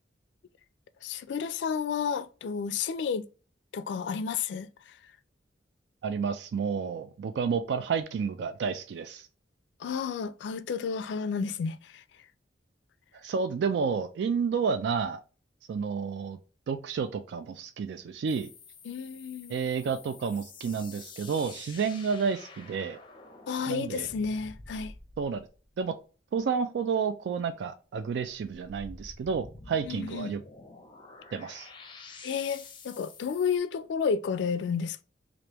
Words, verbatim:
すぐるさんは、と、趣味とかあります？あります。もう、僕はもっぱらハイキングが大好きです。ああ、アウトドア派なんですね。そう、でも、インドアな、その、読書とかも好きですし、うーん。映画とかも好きなんですけど、自然が大好きで、ああ、いいですなんで、ね。はい。そうなんです。でも、登山ほど、こうなんか、アグレッシブじゃないんですけど、ハイうんキングはよくうん。してます。えー、なんか、どういうところ行かれるんですか？